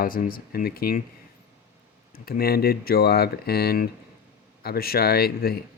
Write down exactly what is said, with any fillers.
thousands. And the king commanded Joab and Abishai the